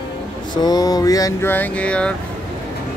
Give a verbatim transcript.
So we are enjoying here